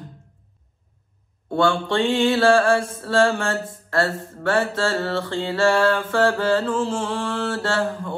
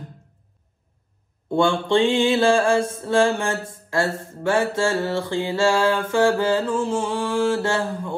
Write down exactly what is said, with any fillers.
وقيل أسلمت أثبت الخلاف ابن منده